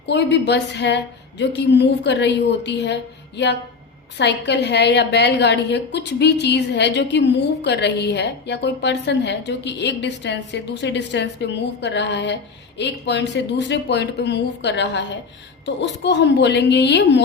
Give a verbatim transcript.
कोई भी बस है जो कि मूव कर रही होती है, या साइकिल है या बैलगाड़ी है, कुछ भी चीज है जो कि मूव कर रही है, या कोई पर्सन है जो कि एक डिस्टेंस से दूसरे डिस्टेंस पे मूव कर रहा है, एक पॉइंट से दूसरे पॉइंट पे मूव कर रहा है, तो उसको हम बोलेंगे ये